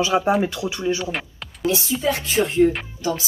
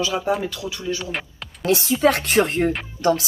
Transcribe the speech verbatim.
mangera pas, mais trop tous les jours, non. On est super curieux dans le